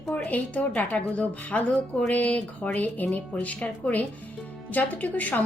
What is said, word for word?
এরপর এই তো ডাটাগুলো ভালো করে ঘরে এনে পরিষ্কার করে যতটুকু